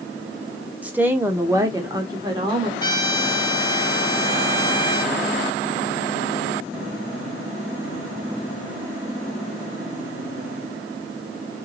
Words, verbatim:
Staying on the wagon occupied almost...